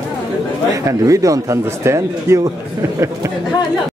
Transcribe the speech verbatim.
And we don't understand you.